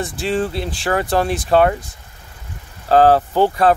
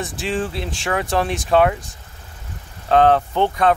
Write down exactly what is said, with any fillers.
Do insurance on these cars, uh, full coverage.